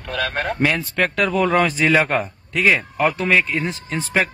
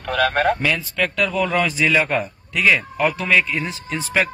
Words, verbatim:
हो रहा है मेरा। मैं इंस्पेक्टर बोल रहा हूँ इस जिला का, ठीक है, और तुम एक इंस्पेक्टर